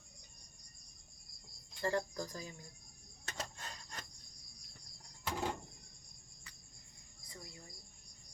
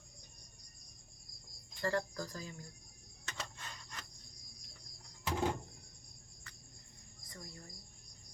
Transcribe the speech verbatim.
Sarap to, soya milk. So, yun.